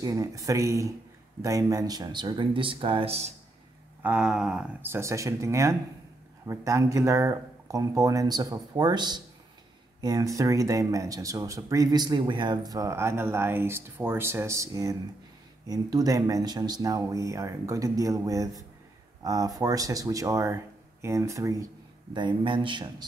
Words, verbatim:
in three dimensions. We're going to discuss uh, sa session natin ngayon, rectangular components of a force in three dimensions. So, so previously we have uh, analyzed forces in in two dimensions. Now we are going to deal with uh, forces which are in three dimensions.